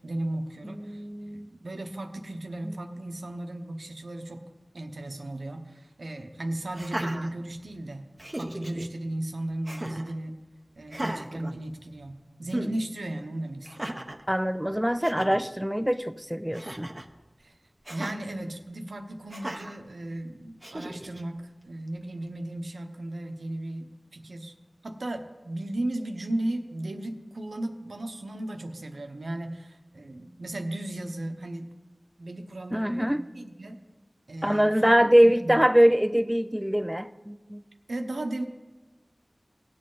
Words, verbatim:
dönem okuyorum. Böyle farklı kültürlerin, farklı insanların bakış açıları çok enteresan oluyor. Ee, hani sadece belli bir görüş değil de farklı görüşlerin insanların bakış izlediğini e, gerçekten beni etkiliyor. Zenginleştiriyor yani, onu demek istiyorum. Anladım. O zaman sen araştırmayı da çok seviyorsun. Yani evet, farklı konuları e, araştırmak, e, ne bileyim bilmediğim bir şey hakkında evet yeni bir fikir. Hatta bildiğimiz bir cümleyi devrik kullanıp bana sunanı da çok seviyorum. Yani e, mesela düz yazı, hani belli Hı kurallara hı. göre değil de e, Anladım. Daha farklı devrik, daha böyle edebi dilli mi? e, daha dev,